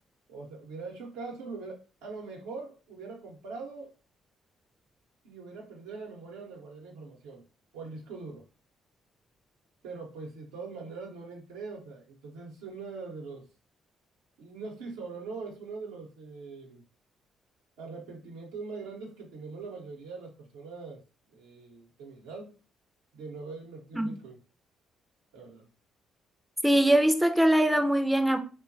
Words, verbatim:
O sea, hubiera hecho caso, lo hubiera- a lo mejor hubiera comprado y hubiera perdido la memoria donde guardé la información, o el disco duro. Pero pues de todas maneras no le entré, o sea, entonces es uno de los, y no estoy solo, no, es uno de los eh, arrepentimientos más grandes que tenemos la mayoría de las personas eh, de mi edad, de no haber invertido en Bitcoin, la verdad. Sí, yo he visto que le ha ido muy bien a